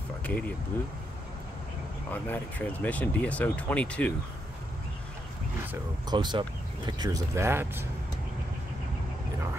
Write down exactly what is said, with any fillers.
Arcadia Blue automatic transmission, D S O twenty-two. So close-up pictures of that in our